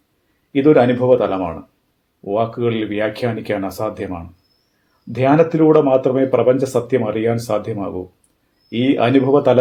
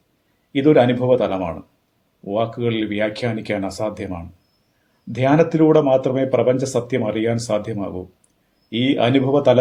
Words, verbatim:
ഇതൊരു അനുഭവതലമാണ്. വാക്കുകളിൽ വ്യാഖ്യാനിക്കാൻ അസാധ്യമാണ്. ധ്യാനത്തിലൂടെ മാത്രമേ പ്രപഞ്ച സത്യം അറിയാൻ സാധ്യമാകൂ. ഈ അനുഭവതല